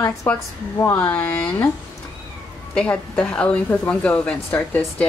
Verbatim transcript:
On Xbox One, they had the Halloween Pokemon Go event start this day.